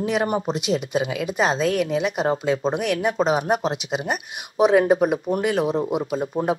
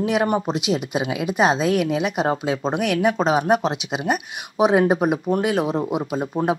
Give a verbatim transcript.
நிறமாக பொரித்து எடுத்துருங்க. எடுத்து அதே எண்ணெயில் கருவேப்பிலையை போடுங்க. எண்ணெய் கூட வரனா குறைச்சிக்கிறங்க. ஒரு ரெண்டு பல்லு பூண்டு இல்லை ஒரு ஒரு பல்லு பூண்டை